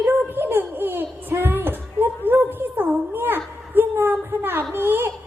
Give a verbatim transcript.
รูปที่หนึ่งอีกใช่แล้วรูปที่สองเนี่ยยังงามขนาดนี้